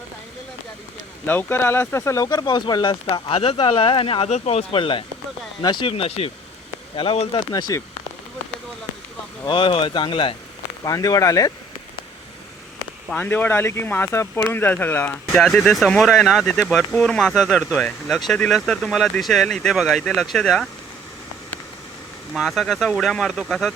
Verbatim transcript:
लवकर आला असता तसं लवकर पाऊस पडला असता. आजच आलाय आणि आजच पाऊस पडलाय. नशीब नशीब याला बोलतात नशीब. होय होय चांगला आहे. पांदिवड आलेत. पांदिवड आली की मासा पळून जाईल सगळा. त्या तिथे समोर आहे ना तिथे भरपूर मासा चढतोय. लक्ष दिलंच तर तुम्हाला दिसेल. इथे बघा इथे लक्ष द्या. मासा कसा उड्या मारतो कसा